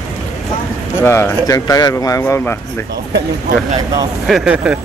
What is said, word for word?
Lah, jangan tagar pemain kawan mah.